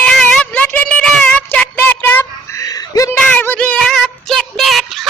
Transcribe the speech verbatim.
ครับรถคันนี้นะครับช็อตเด็ดครับขึ้นได้พอดีครับเจ็ดเด็ด